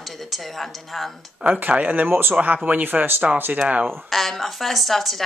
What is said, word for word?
do the two hand in hand. Okay, and then what sort of happened when you first started out? Um, I first started